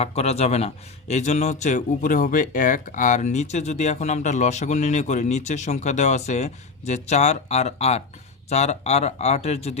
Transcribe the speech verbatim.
ভাগ করা যাবে না, এই জন্য হচ্ছে উপরে হবে এক, আর নিচে যদি এখন আমরা লসাগু নির্ণয় করি, নিচের সংখ্যা দেওয়া আছে যে চার আর আট, চার আর আটের যদি